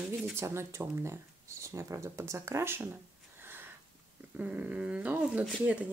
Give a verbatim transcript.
Видите, оно темное. Здесь у меня, правда, подзакрашено. Но внутри это